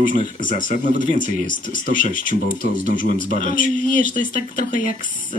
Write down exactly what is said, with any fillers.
różnych zasad, nawet więcej jest, sto sześć, bo to zdążyłem zbadać. Ale wiesz, to jest tak trochę jak z